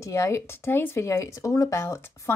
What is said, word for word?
Today's video is all about